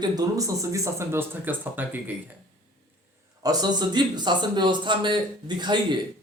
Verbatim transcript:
दोनों में संसदीय शासन व्यवस्था की स्थापना की गई है। और संसदीय शासन व्यवस्था में दिखाइए